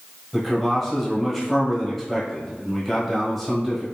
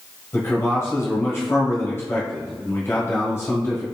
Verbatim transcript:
The crevasses were much firmer than expected, and we got down with some difficulty.